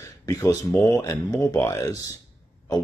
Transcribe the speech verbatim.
because more and more buyers